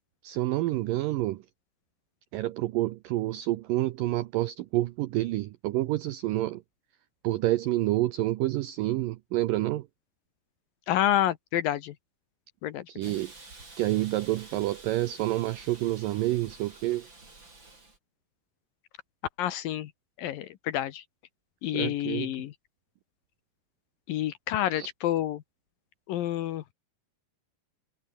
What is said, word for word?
Se eu não me engano, era pro, cor- pro Sukuna tomar posse do corpo dele. Alguma coisa assim, não- por dez minutos, alguma coisa assim. Lembra, não? Ah, verdade, verdade. Que, que a imitadora falou até, só não machuque meus amigos, não sei o quê. Ah, sim, é verdade. Pra quê? E, e cara, tipo, um,